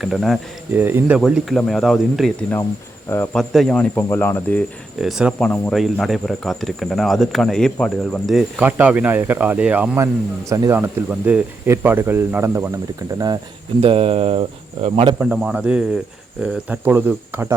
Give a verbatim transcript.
இருக்கின்றன. இந்த வெள்ளிக்கிழமை அதாவது இன்றைய தினம் பத்த யானை பொங்கலானது சிறப்பான முறையில் நடைபெற காத்திருக்கின்றன. அதற்கான ஏற்பாடுகள் வந்து காட்டா விநாயகர் ஆலய அம்மன் சன்னிதானத்தில் வந்து ஏற்பாடுகள் நடந்த வண்ணம் இருக்கின்றன. இந்த மடப்பண்டமானது தற்பொழுது காட்டா